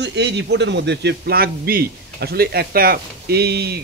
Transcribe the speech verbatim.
এই রিপোর্টের মধ্যে যে প্লাগ বি আসলে একটা এই